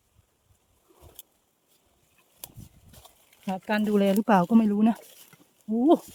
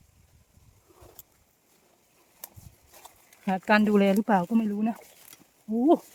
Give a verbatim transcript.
ขาดการดูแลหรือเปล่าก็ไม่รู้นะโอ้